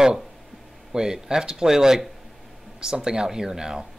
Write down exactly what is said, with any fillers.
Oh, wait, I have to play, like, something out here now.